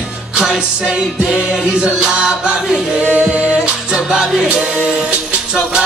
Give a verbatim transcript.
Christ ain't dead, he's alive, bob your head, so bob your head, so bob